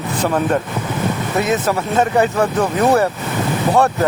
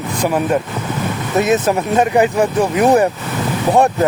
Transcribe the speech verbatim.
समंदर। तो ये समंदर का इस वक्त जो व्यू है बहुत